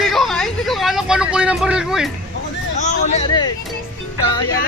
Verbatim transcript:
Hindi ko nga, hindi ko nga alam kung anong kunin ng baril ko eh. Ako din. Ako ulit, ulit.